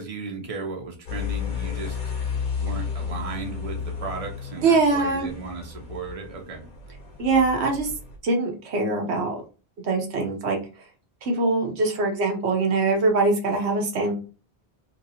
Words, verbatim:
You didn't care what was trending, you just weren't aligned with the products, and that's why you Yeah. didn't wanna support it? Okay. Yeah, I just didn't care about those things, like, people just for example, you know, everybody's gotta have a stand